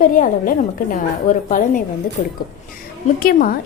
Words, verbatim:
பெரிய அளவில் நமக்கு நான் ஒரு பலனை வந்து கொடுக்கும். முக்கியமாக